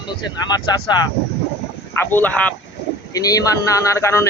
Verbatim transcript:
বলছেন আমার চাচা আবুল আহাব তিনি ঈমান না আনার কারণে